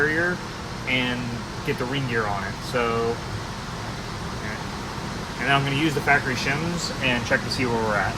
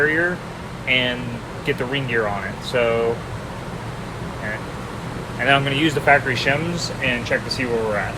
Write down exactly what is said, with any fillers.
carrier and get the ring gear on it. So, and then I'm going to use the factory shims and check to see where we're at.